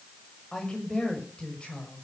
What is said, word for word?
I can bear it, dear Charles.